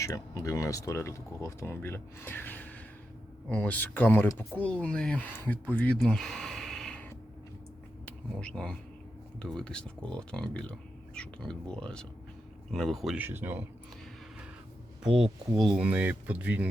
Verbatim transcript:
Ще дивна історія для такого автомобіля. Ось камери по колу у неї, відповідно. Можна дивитись навколо автомобіля, що там відбувається, не виходячи з нього. По колу у неї подвійні